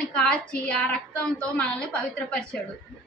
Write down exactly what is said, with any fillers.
కాచి ఆ రక్తంతో మనల్ని పవిత్రపరిచాడు.